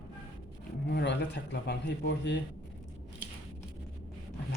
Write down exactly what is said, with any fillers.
Rồi là thật là bằng hay bôi hi